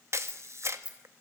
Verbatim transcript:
(no speech)